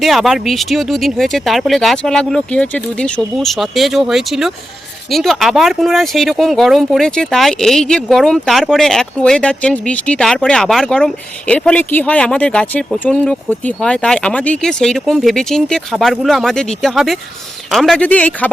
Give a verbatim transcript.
আবার বৃষ্টিও দুদিন হয়েছে, তার ফলে গাছপালাগুলো কী হচ্ছে দুদিন সবুজ সতেজও হয়েছিল, কিন্তু আবার পুনরায় সেই রকম গরম পড়েছে। তাই এই যে গরম, তারপরে একটু ওয়েদার চেঞ্জ, বৃষ্টি, তারপরে আবার গরম, এর ফলে কি হয় আমাদের গাছের প্রচণ্ড ক্ষতি হয়। তাই আমাদেরকে সেই রকম ভেবেচিন্তে খাবারগুলো আমাদের দিতে হবে। আমরা যদি এই খাবার